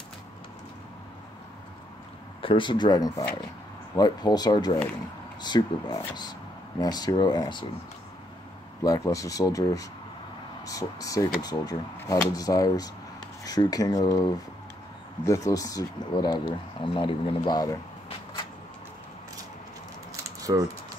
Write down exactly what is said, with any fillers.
Curse of Dragonfire, White Pulsar Dragon, Supervise, Masked Hero Acid, Blackluster Soldier, so Sacred Soldier, Clouded Desires, True King of Lithos, whatever. I'm not even gonna bother. So